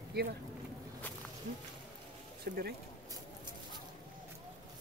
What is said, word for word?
Ева, собирай.